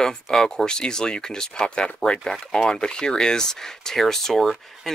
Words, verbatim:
Uh, of course, easily you can just pop that right back on. But here is Terrorsaur, and